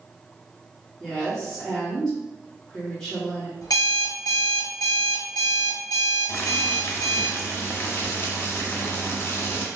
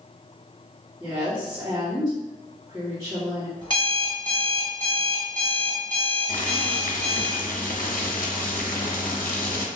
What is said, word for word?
Yes, and? queried Chauvelin.